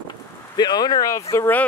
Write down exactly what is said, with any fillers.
the owner of the road